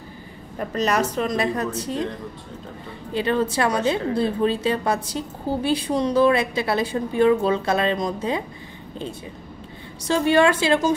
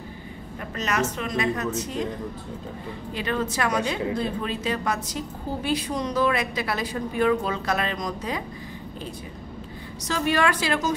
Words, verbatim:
তারপর last one দেখাচ্ছি, এটা হচ্ছে আমাদের দুই ভরিতে পাচ্ছি। খুবই সুন্দর একটা কালেকশন, পিওর গোল্ড কালারের মধ্যে। এই যে সো ভিউয়ার্স, এরকম